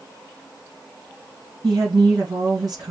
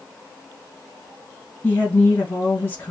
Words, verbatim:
He had need of all his